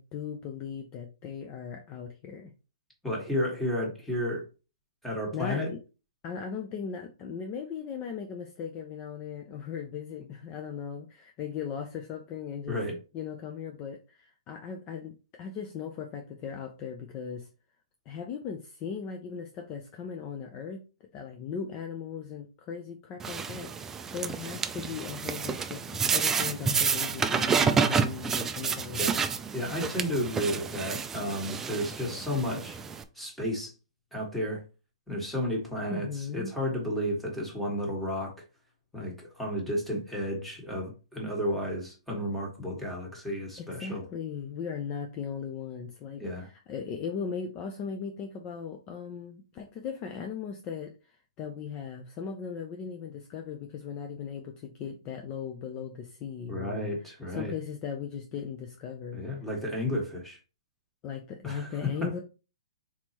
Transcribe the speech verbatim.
do believe that they are out here. What, here here at here at our Not, planet? I, I don't think that maybe they might make a mistake every now and then or visit. I don't know. They get lost or something and just, Right. you know, come here. But I, I, I I just know for a fact that they're out there because have you been seeing like even the stuff that's coming on the earth, that like new animals and crazy crap like that? There has to be a whole bunch of other things Yeah, I tend to agree with that. Um, there's just so much space out there. And there's so many planets. Mm-hmm. It's hard to believe that this one little rock, like on the distant edge of an otherwise unremarkable galaxy, is special. Exactly. We are not the only ones. Like Yeah, it, it will make also make me think about um like the different animals that that we have. Some of them that we didn't even discover because we're not even able to get that low below the sea, or right, some right. places that we just didn't discover. Yeah, like the anglerfish. Like the like the angler